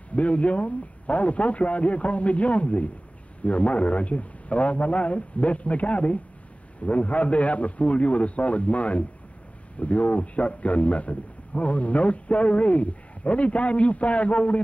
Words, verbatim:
Bill Jones. All the folks around here call me Jonesy. You're a miner, aren't you? All my life. Best in the county. Well, then how'd they happen to fool you with a solid mine? With the old shotgun method? Oh, no sirree. Anytime you fire gold in